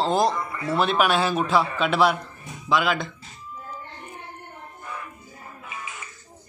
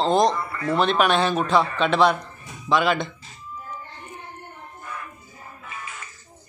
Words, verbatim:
ਉਹ ਮੂੰਹ ਦੀ ਪਾਣਾ ਹੈ ਅੰਗੂਠਾ ਕੱਢ ਬਾਹਰ ਬਾਹਰ ਕੱਢ